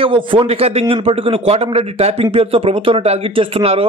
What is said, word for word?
ఓ phone recording పట్టుకుని Kotamreddy tapping పేరుతో ప్రభుత్వాన్ని టార్గెట్ చేస్తున్నారు.